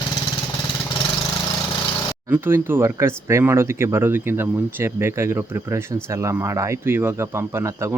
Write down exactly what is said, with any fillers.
ಅಂತೂ ಇಂತೂ workers spray ಮಾಡೋದಕ್ಕೆ ಬರೋದಕ್ಕಿಂತ ಮುಂಚೆ ಬೇಕಾಗಿರೋ ಪ್ರಿಪ್ರೇಷನ್ಸ್ ಎಲ್ಲ ಮಾಡಾಯಿತು. ಇವಾಗ ಪಂಪನ್ನು ತಗೊಂಡು